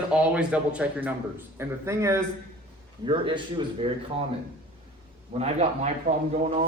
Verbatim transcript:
always double check your numbers. And the thing is, your issue is very common. When I got my problem going on,